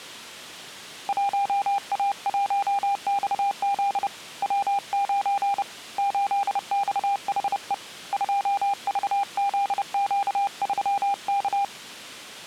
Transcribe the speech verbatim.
(no speech)